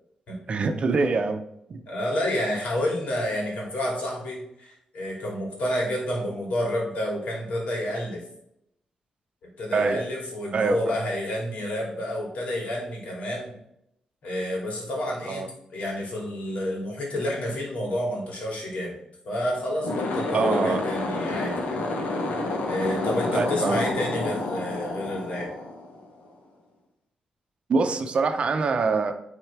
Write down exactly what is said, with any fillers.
ليه يا عم؟ آه لا يعني حاولنا، يعني كان في واحد صاحبي آه، كان مقتنع جدا بموضوع الراب ده، وكان ابتدى يألف ابتدى ايوه، يألف وان ايوه هو بقى فاهم. هيغني راب بقى، وابتدى يغني كمان. آه، بس طبعا ايه، اه، يعني في ال- المحيط اللي احنا فيه الموضوع ما انتشرش جامد، فخلاص بطلنا ورجع اه، تاني عادي. آه، طب انت ايوه بتسمع ايه تاني غير فاهم. آه، غير الراب؟ بص بصراحة أنا